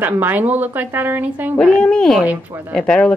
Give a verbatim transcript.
that mine will look like that or anything. What do you mean? We'll aim for that. It better look